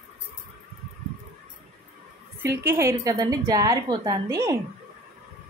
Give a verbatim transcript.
Silky hair కదండి, జారిపోతుంది.